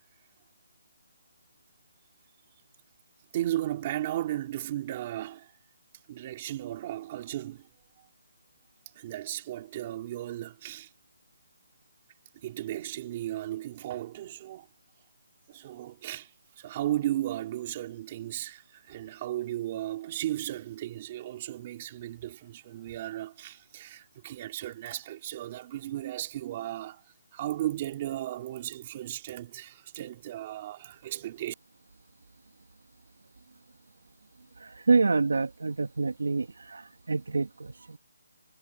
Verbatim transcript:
things are going to pan out in a different uh, direction or uh, culture, and that's what uh, we all need to be extremely uh, looking forward to. So, so, so how would you uh, do certain things, and how would you uh, perceive certain things? It also makes a big difference when we are uh, looking at certain aspects. So that brings me to ask you, uh, how do gender roles influence strength, strength uh, expectations? So yeah, that uh, definitely a great question.